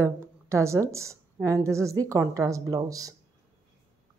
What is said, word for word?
the tassels, and this is the contrast blouse.